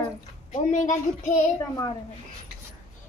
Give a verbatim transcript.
omega किथे मार